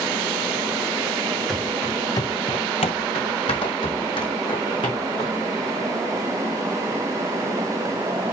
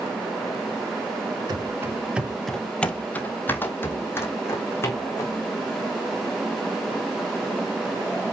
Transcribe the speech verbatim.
(no speech)